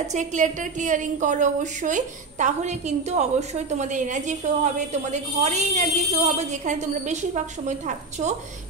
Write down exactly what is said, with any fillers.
check letter clearing করো অবশ্যই, তাহলে কিন্তু অবশ্যই তোমাদের এনার্জি ফ্লো হবে, তোমাদের ঘরে এনার্জি ফ্লো হবে যেখানে তোমরা বেশিরভাগ সময় থাকছো